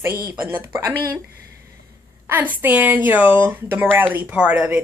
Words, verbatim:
save another person. I mean, I understand, you know, the morality part of it.